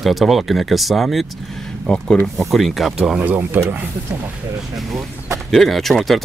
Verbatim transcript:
Tehát ha valakinek ez számít, akkor, akkor inkább talán az Ampera. A csomagteresen volt. Ja, igen, a csomagter